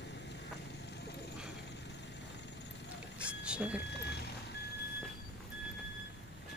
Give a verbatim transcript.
Let's check.